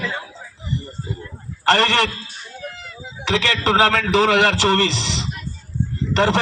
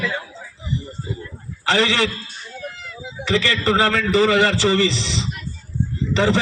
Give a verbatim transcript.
आयोजित cricket tournament दोन हजार चोवीस तर्फे